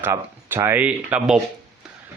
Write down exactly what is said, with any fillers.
ครับใช้ระบบ